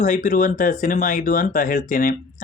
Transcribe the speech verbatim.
Hype ಇರುವಂತಹ cinema ಇದು ಅಂತ ಹೇಳ್ತೇನೆ.